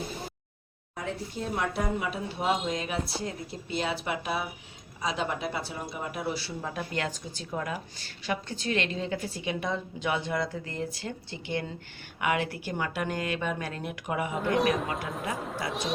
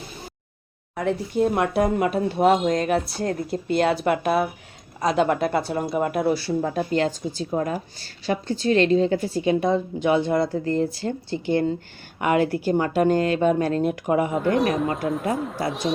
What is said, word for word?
আর এদিকে mutton mutton ধোয়া হয়ে গেছে। এদিকে পেঁয়াজ বাটা, আদা বাটা, কাঁচা লঙ্কা বাটা, রসুন বাটা, পেঁয়াজ কুচি করা সব কিছুই রেডি হয়ে গেছে। চিকেনটাও জল ঝরাতে দিয়েছে চিকেন। আর এদিকে মাটনে এবার ম্যারিনেট করা হবে মাটনটা, তার জন্য